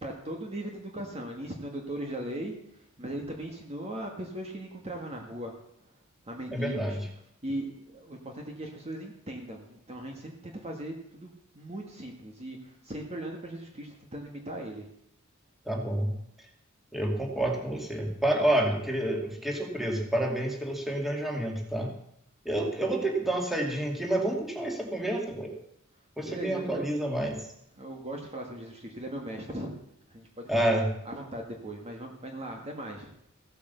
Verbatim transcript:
para todo nível de educação. Ele ensinou doutores da lei, mas ele também ensinou a pessoas que ele encontrava na rua, a mendigos. É verdade. E o importante é que as pessoas entendam. Então a gente sempre tenta fazer tudo muito simples e sempre olhando para Jesus Cristo, tentando imitar ele. Tá bom. Eu concordo com você. Para, olha, eu fiquei surpreso. Parabéns pelo seu engajamento, tá? Eu, eu vou ter que dar uma saidinha aqui, mas vamos continuar essa conversa, cara. Você me atualiza mais. Eu gosto de falar sobre Jesus Cristo, ele é meu mestre. A gente pode falar ah. à vontade depois, mas vamos, vamos lá, até mais.